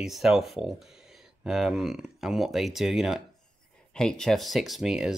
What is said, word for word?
Cellfall um, and what they do. You know, H F six meters